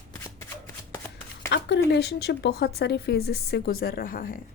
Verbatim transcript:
आपका रिलेशनशिप बहुत सारे फेजेस से गुजर रहा है।